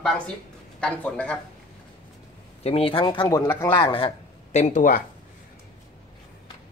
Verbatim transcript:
บางซิปกันฝนนะครับจะมีทั้งข้างบนและข้างล่างนะฮะเต็มตัว